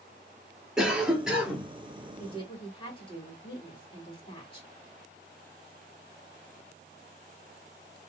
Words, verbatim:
He did what he had to do with neatness and dispatch.